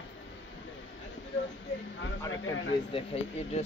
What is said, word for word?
আরেকটা ড্রেস দেখাই, এই ড্রেস